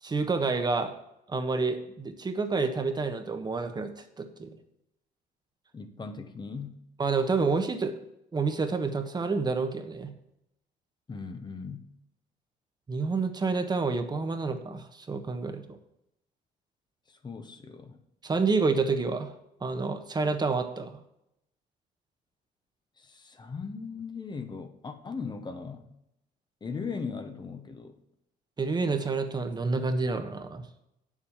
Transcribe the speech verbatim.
中華街があんまり、で中華街で食べたいなと思わなくなっちゃったっていう。一般的に。まあでも多分美味しいとお店は多分たくさんあるんだろうけどね。うんうん。日本のチャイナタウンは横浜なのか、そう考えると。そうっすよ。サンディエゴ行った時は、あの、チャイナタウンあった。サンディエゴ、あ、あんのかな？ エルエー にはあると思うけど。エルエー のチャイナタウンどんな感じなのかな？